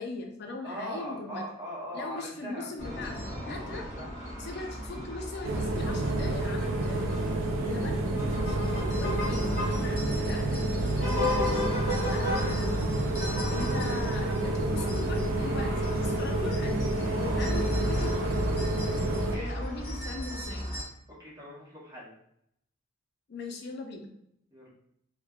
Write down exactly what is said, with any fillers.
حقيقية، فراولة حقيقية من آه، طماطم، آه، لو آه، مش في عرفتها. الموسم بتاعها هاتها، سيبها تفُك نُص ساعة بس من عشر دقايق على ال الجمل وحطها وروّقيها مع الأكل هتبقى تحفة. أنت بتطلب سوبر ماركت دلوقتي رخيص العمولة عادي، تعالَ نخلّيك أ أورّيك تتعمل إزاي. أوكي تمام هاطلب حالًا. ماشي، يالّا بينا. يالّا.